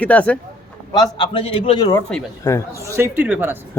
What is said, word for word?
কিটা আছে প্লাস আপনার যে এগুলো যে রড ফাইবার হ্যাঁ সেফটির ব্যাপার আছে